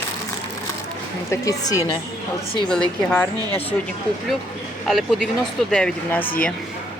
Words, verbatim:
Такі ціни. Оці великі гарні. Я сьогодні куплю. Але по дев'яносто дев'ять в нас є.